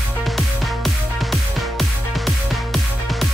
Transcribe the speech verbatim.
(no speech)